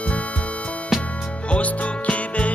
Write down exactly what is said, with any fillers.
(no speech)